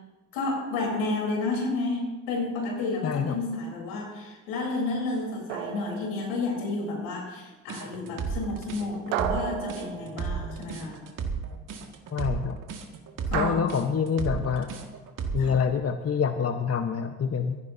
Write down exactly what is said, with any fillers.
ก็แหวกแนวเลยเนาะใช่ไหมเป็นปกติเราก็จะเป็นใช่ครับสายแบบว่าล่าเริงล่าเริงสดใสหน่อยทีเนี้ยก็อยากจะอยู่แบบว่าอ่าอยู่แบบสงบสงบหรือว่าจะเป็นยังไงบ้างใช่ไหมคะใช่ครับแล้ก็วแล้วของพี่นี่แบบว่ามีอะไรที่แบบพี่อยากลองทำไหมครับที่เป็น